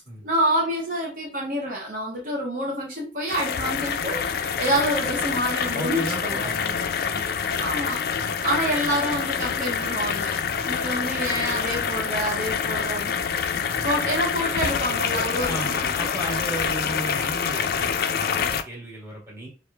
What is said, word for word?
ம். நான் ஆப்வியஸா ரிப்பீட் பண்ணிருவேன். நான் வந்துட்டு ஒரு மூணு ஃபங்ஷன் போய் அடுத்த வந்துட்டு ஏதாவது ஒரு ட்ரெஸ் மாத்திக்கணும்னு வச்சுக்கோங்க. ஆமா. ஆனா எல்லாரும் வந்து தப்பு எடுத்துருவாங்க. இப்போ வந்து ஏன் அதே போடுற அதே போடுற போட்டோ ஏன்னா போட்டோ எடுப்பாங்க. அப்ப அது கேள்விகள் வரப்ப நீ